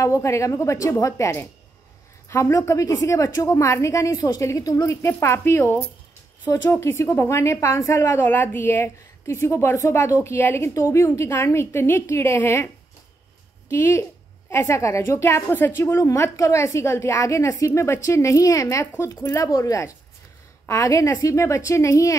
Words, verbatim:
वो करेगा। मेरे को बच्चे बहुत प्यारे हैं। हम लोग कभी किसी के बच्चों को मारने का नहीं सोचते, लेकिन तुम लोग इतने पापी हो। सोचो किसी को भगवान ने पाँच साल बाद औलाद दी है, किसी को बरसों बाद वो किया है, लेकिन तो भी उनकी गांड में इतने कीड़े हैं कि ऐसा कर रहा है। जो कि आपको सच्ची बोलूं, मत करो ऐसी गलती। आगे नसीब में बच्चे नहीं है, मैं खुद खुला बोल रही हूँ आज, आगे नसीब में बच्चे नहीं है।